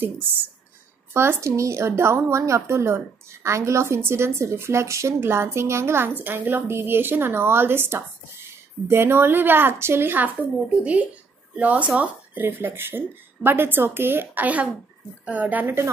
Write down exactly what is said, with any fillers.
things. First, uh, down one you have to learn angle of incidence, reflection, glancing angle, angle of deviation, and all this stuff. Then only we actually have to move to the laws of reflection. But it's okay. I have uh, done it in